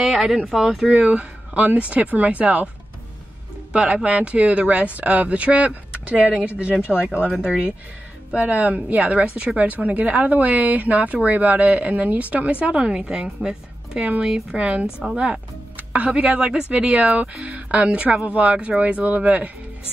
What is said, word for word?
I didn't follow through on this tip for myself, but I plan to the rest of the trip. Today I didn't get to the gym till like eleven thirty, but um, yeah, the rest of the trip I just want to get it out of the way, not have to worry about it, and then you just don't miss out on anything with family, friends, all that. I hope you guys like this video. Um, the travel vlogs are always a little bit